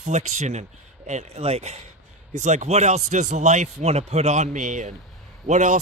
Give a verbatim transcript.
affliction, and, and like, he's like, what else does life want to put on me, and what else